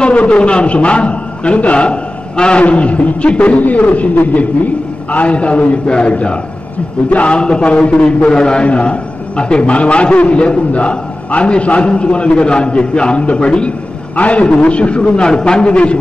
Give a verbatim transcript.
పోతూ ఉన్నాను సుమా, కనుక ఇచ్చి పెళ్లి చేయవలసిందని చెప్పి ఆయన తలో చెప్పాడట. అయితే ఆనంద పరమేశ్వరుడు అయిపోయాడు ఆయన. అసలు మన వాసేది లేకుండా ఆమె సాధించుకున్నది కదా అని చెప్పి ఆనందపడి ఆయనకు శిష్యుడున్నాడు పాండ్యదేశం